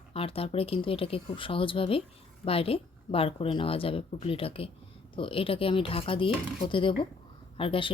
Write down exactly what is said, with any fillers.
আর তারপরে কিন্তু এটাকে খুব সহজভাবেই বাইরে বার করে নেওয়া যাবে পুঁটলিটাকে। তো এটাকে আমি ঢাকা দিয়ে হতে দেব আর গ্যাসের